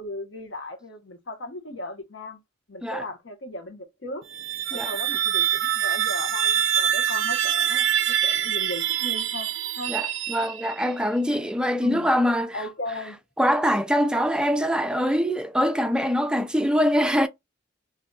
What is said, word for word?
ghi lại theo mình so sánh với cái giờ ở Việt Nam, mình yeah. sẽ làm theo cái giờ bên Nhật trước, yeah. sau đó mình sẽ điều chỉnh ở giờ ở đây rồi để con nó sẽ nó sẽ dần dần thích nghi thôi. Dạ, vâng, dạ, em cảm ơn chị. Vậy thì lúc nào mà okay. quá tải chăm cháu là em sẽ lại ới ới cả mẹ nó cả chị luôn nha.